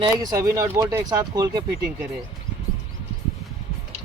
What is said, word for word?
है कि सभी नट बोल्ट एक साथ खोल के फिटिंग करें।